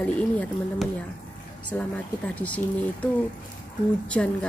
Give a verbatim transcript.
Kali ini ya teman-teman ya, selama kita di sini itu hujan